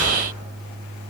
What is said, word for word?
(no speech)